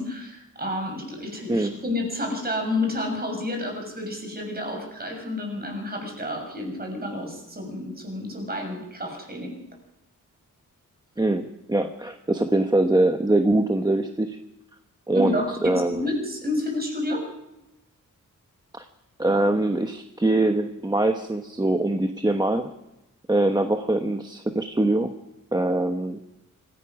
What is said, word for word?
Ähm, ich ich ich Mhm. bin jetzt habe ich da momentan pausiert, aber das würde ich sicher wieder aufgreifen. Dann, ähm, habe ich da auf jeden Fall die Balance zum zum zum Beinkrafttraining. Mhm. Ja, das ist auf jeden Fall sehr, sehr gut und sehr wichtig. Ja, Und, genau. Gehst du ähm mit ins Fitnessstudio? Ähm, ich gehe meistens so um die viermal, äh, in der Woche ins Fitnessstudio. Ähm